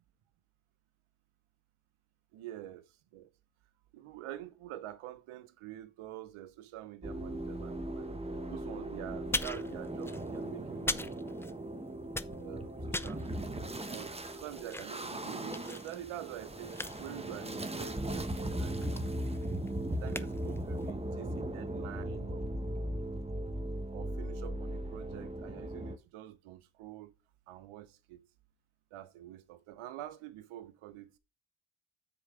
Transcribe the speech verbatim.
Yes, yes. People, I think people that are content creators, uh, social media managers, and the like, those ones, they are, that's their job. They are making money from uh, social media. Social media can easily make money. Exactly, that's why I say it's very right. Time you're supposed to be chasing deadline or finish up on a project and you're using it to just doom scroll and watch skits. That's a waste of time. And lastly, before we call it